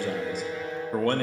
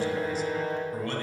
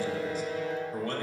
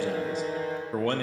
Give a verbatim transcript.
For one